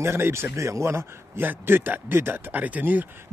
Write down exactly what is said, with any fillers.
Il y a deux dates à retenir.